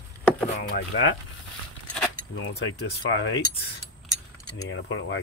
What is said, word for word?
Put it on like that. You're going to take this five eighths and you're going to put it like